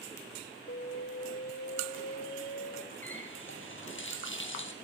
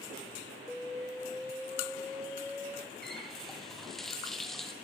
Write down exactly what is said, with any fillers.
(no speech)